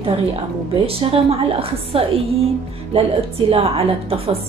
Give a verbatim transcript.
بطريقة مباشرة مع الأخصائيين للاطلاع على التفاصيل